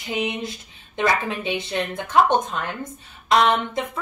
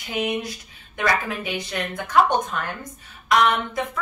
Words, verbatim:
changed the recommendations a couple times. Um, the first